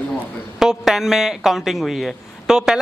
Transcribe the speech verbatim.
Top ten में counting हुई है। तो पहला